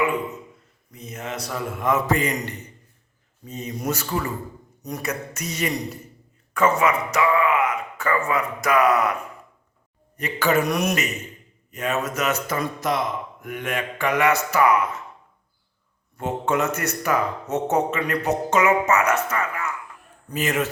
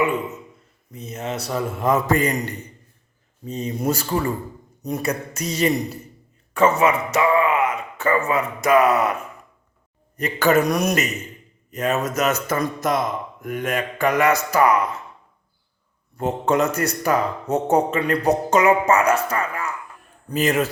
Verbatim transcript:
మీ యాసాలు ఆపేయండి, మీ ముసుగులు ఇంకా తీయండి. ఖబర్దార్ ఖబర్దార్, ఇక్కడ నుండి యావదాస్తంతా లెక్కలేస్తా, బొక్కలు తీస్తా, ఒక్కొక్కరిని బొక్కలో పాడేస్తారా. మీరు